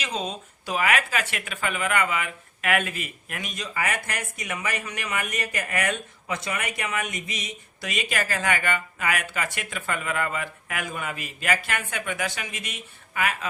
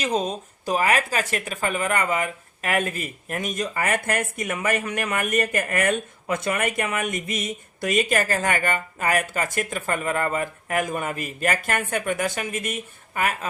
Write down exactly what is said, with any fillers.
हो तो आयत का क्षेत्रफल बराबर एल वी, यानी जो आयत है इसकी लंबाई हमने मान लिया क्या एल और चौड़ाई क्या मान ली वी, तो ये क्या कहलाएगा आयत का क्षेत्रफल बराबर एल गुणा वी। व्याख्यान से प्रदर्शन विधि